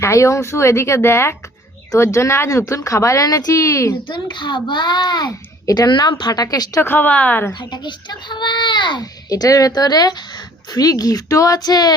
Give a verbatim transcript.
এই অংশু এদিকে দেখ, তোর জন্য আজ নতুন খাবার এনেছি। নতুন খাবার? এটার নাম ফাটাকেষ্ট খাবার। ফাটাকেষ্ট খাবার? এটার ভেতরে ফ্রি গিফটও আছে।